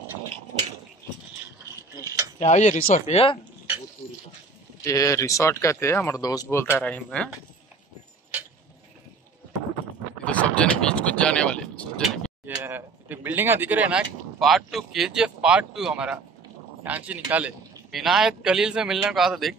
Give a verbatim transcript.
क्या ये रिसोर्ट है? ये रिसोर्ट का थे, हमारा दोस्त बोलता है रहीम है। तो सब जने बीच कुछ जाने वाले, सब जने ये बिल्डिंग दिख रहे हैं ना, पार्ट टू के जी एफ पार्ट टू हमारा यहाँ से निकाले। इनायत कलील से मिलने को आता, देख